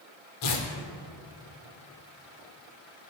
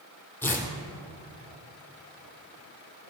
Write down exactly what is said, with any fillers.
(no speech)